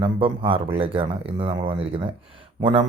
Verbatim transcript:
മുനമ്പം ഹാർബറിലേക്കാണ് ഇന്ന് നമ്മൾ വന്നിരിക്കുന്നത്. മുനമ്പം